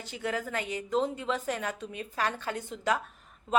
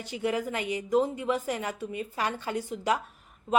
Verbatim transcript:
ची गरज नाहीये. दोन दिवस आहे ना तुम्ही फॅन खाली सुद्धा